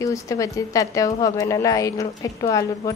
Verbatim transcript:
বুঝতে পারছি তাতেও হবে না না একটু আলুর